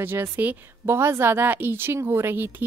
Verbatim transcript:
वजह से बहुत ज़्यादा ईचिंग हो रही थी।